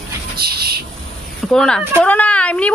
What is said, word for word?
করো না করো না এমনি